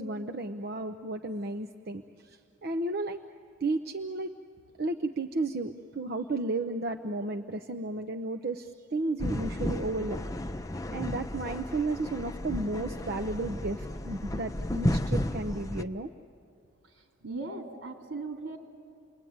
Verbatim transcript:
wondering, wow, what a nice thing. And you know, like teaching, like like it teaches you to how to live in that moment, present moment, and notice things you usually overlook. And that mindfulness is one of the most valuable gift that each trip can give you, you know. Yes, absolutely.